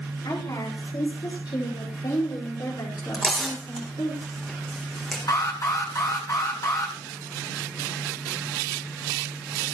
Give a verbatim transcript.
I have, since this period, vainly endeavored to obtain some peace.